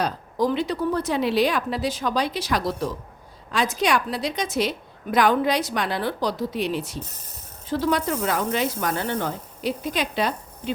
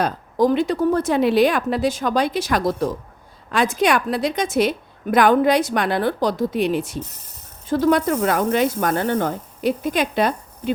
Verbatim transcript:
অমৃতকুম্ভ চ্যানেলে আপনাদের সবাইকে স্বাগত। আজকে আপনাদের কাছে ব্রাউন রাইস বানানোর পদ্ধতি এনেছি। শুধুমাত্র ব্রাউন রাইস বানানো নয়, এর থেকে একটা